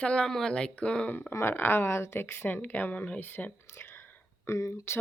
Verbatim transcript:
আসসালামু আলাইকুম। আমার আওয়াজ দেখছেন কেমন হয়েছে?